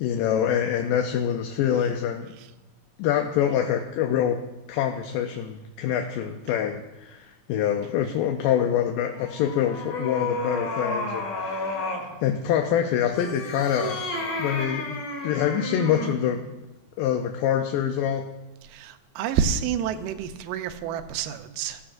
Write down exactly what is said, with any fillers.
you know, and, and messing with his feelings, and that felt like a, a real conversation connector thing. You know, it's probably one of the best, I still feel it's one of the better things. And, and quite frankly, I think they kind of, when they, have you seen much of the, uh, the Card series at all? I've seen like maybe three or four episodes.